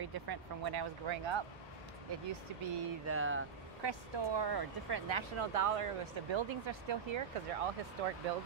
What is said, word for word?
Very different from when I was growing up. It used to be the Crest store or different National Dollar. Was the buildings are still here because they're all historic buildings.